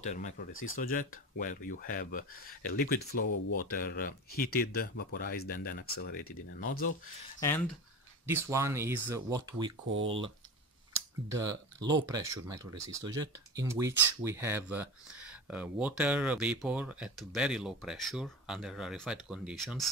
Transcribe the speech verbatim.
microresist object where you have uh, a liquid flow of water uh, heated, vaporized and then accelerated in a nozzle, and this one is uh, what we call the low pressure microresist object, in which we have uh, uh, water vapor at very low pressure under rarefied conditions